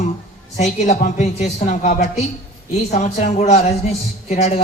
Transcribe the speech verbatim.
సైకిళ్ళ పంపిణీ చేస్తున్నాం కాబట్టి ఈ సంవత్సరం కూడా రజనీష్ కిరాడ్